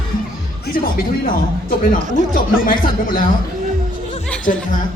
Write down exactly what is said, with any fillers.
ที่จะบอกมีเท่านี้หรอจบเลยหรออู้จบมือไม้สั่นไปหมดแล้วเชิญครับ